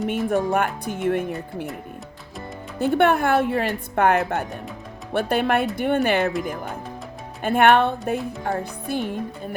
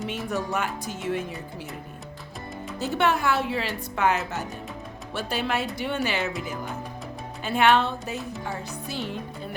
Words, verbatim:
means a lot to you and your community. Think about how you're inspired by them, what they might do in their everyday life, and how they are seen in